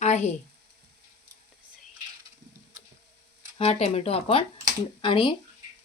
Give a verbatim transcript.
आहे. हा टोमॅटो आपण आणि